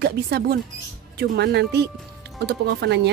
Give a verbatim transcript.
Gak bisa bun, cuman nanti untuk pengovenannya